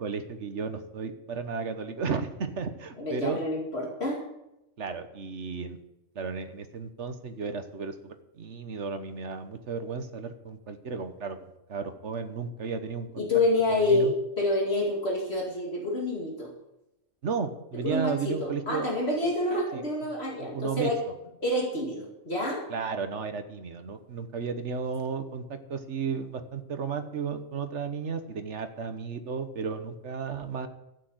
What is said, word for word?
colegio que yo no soy para nada católico, Bueno, ya, pero pero no importa. claro, y claro, en, en ese entonces yo era súper, súper tímido, a mí me daba mucha vergüenza hablar con cualquiera, como claro, como cabro joven, nunca había tenido un Y tú contacto venías con niños. ahí, pero venías de un colegio así, de puro niñito, No, de puros venía, venía de un machitos. Ah, colegio, también venías de uno, sí, de uno, ah, ya, uno entonces era, mixto. erais tímido, ¿ya? Claro, no, era tímido, nu- nunca había tenido contacto así bastante romántico con, con otra niña, sí tenía harta amiguitos, pero nunca más.